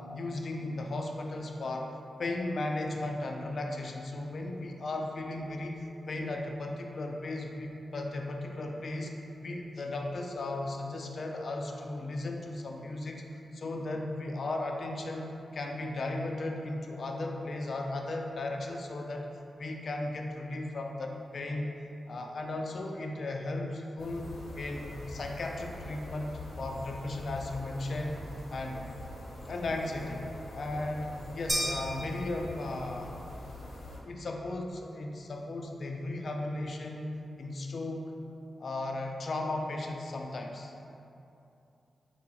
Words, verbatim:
used in the hospitals for pain management and relaxation. So when we are feeling very pain at a particular place, we, at a particular place, we the doctors have suggested us to listen to some music so that we our attention can be diverted into other place or other directions so that we can get relief from that pain. Uh, and also it uh, helps full in psychiatric treatment for depression as you mentioned, and and anxiety. And yes, uh, many of uh, it supports it supports the rehabilitation in stroke or uh, trauma patients sometimes.